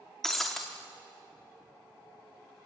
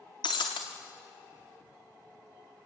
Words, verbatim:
(no speech)